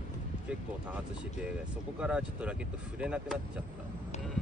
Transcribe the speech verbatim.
結構多発してて、そこからちょっとラケット振れなくなっちゃった。